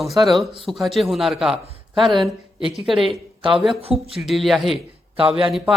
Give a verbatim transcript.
संसार सुखाचे होणार का? कारण एकीकडे काव्या खूप चिडलेली आहे. काव्या आणि